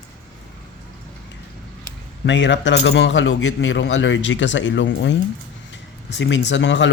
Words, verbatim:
Mahirap talaga mga kalugit, mayroong allergy ka sa ilong, oy. Kasi minsan mga kalugit,